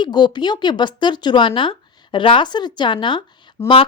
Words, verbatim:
गोपियों के बस्तर चुराना, रास रचाना, माँ